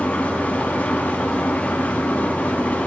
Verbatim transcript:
(no speech)